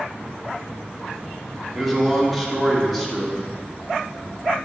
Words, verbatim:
It is a long story, this story.